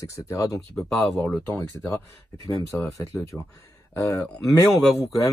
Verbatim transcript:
et cetera. Donc il peut pas avoir le temps, et cetera. Et puis même ça va, faites-le, tu vois. Euh, mais on va vous quand même